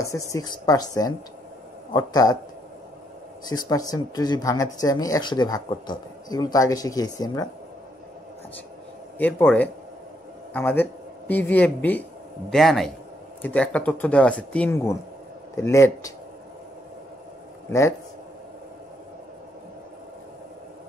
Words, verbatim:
আছে six percent, অর্থাৎ six percent যদি ভাঙাতে চাই আমি একশো দিয়ে ভাগ করতে হবে। এগুলো তো আগে শিখিয়েছি আমরা। আচ্ছা, এরপরে আমাদের পিভিএফবি দেয়া নাই, কিন্তু একটা তথ্য দেওয়া আছে তিন গুণ। Late let's